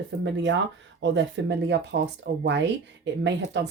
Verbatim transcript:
familiar or their familiar passed away. It may have done